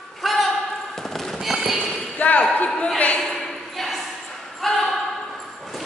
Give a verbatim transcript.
Huddle. Izzy. Go. Keep moving. Yes.